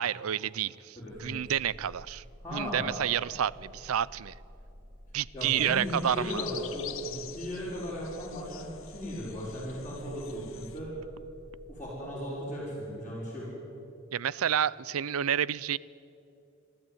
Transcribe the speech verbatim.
Hayır öyle değil. Günde ne kadar? Günde mesela yarım saat mi? Bir saat mi? Gittiği yere kadar mı? Gittiği yere kadar yapmak için iyidir. Başlangıçtan sonra sonuçta ufaktan azaltacaksın. Yapacağın bir şey yok. Ya mesela senin önerebileceğin